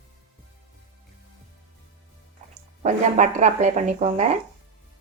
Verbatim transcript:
கொஞ்சம் butter apply பண்ணிக்கோங்க.